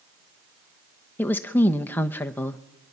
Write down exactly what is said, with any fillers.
It was clean and comfortable.